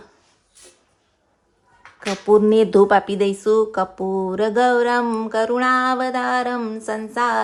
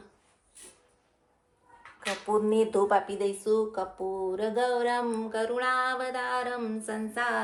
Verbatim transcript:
કપૂરને ધૂપ આપી દઈશું. કપૂર ગૌરમ કરુણાવતારમ સંસાર